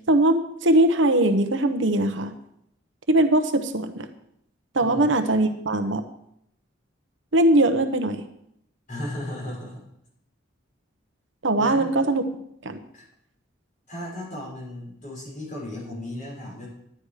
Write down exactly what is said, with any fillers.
แต่ว่าซีรีส์ไทยอย่างนี้ก็ทำดีนะคะที่เป็นพวกสืบสวนอะแต่อ๋อ ว่ามันอาจจะมีความแบบเล่นเยอะเล่นไปหน่อย แต่ว่ามันก็สนุกกันถ้าถ้าตอนมันดูซีรีส์เกาหลีอะผมมีเรื่องถามด้วย